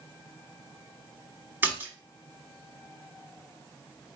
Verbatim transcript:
(no speech)